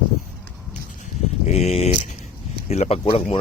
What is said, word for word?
eh, ilapag ko lang muna